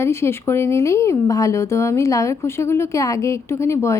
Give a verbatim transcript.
শেষ করে নিলেই ভালো। তো আমি লাউয়ের খোসাগুলোকে আগে একটুখানি বয়েল